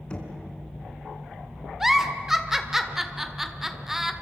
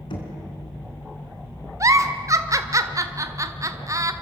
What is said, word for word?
(no speech)